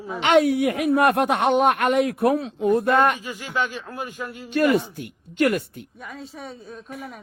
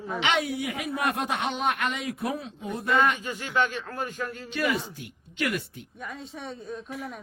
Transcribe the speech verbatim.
أي حين ما فتح الله عليكم وذا جلستي جلستي يعني كلنا